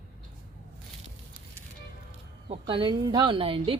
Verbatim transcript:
ఒక్క నిండా ఉన్నాయండి